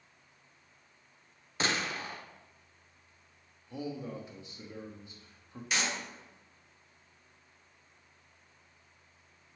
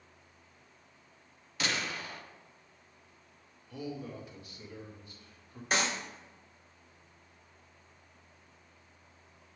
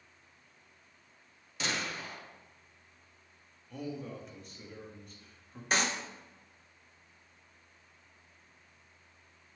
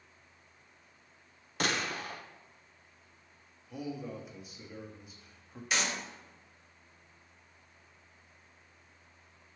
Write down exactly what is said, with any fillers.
Hold, Athos, said Aramis.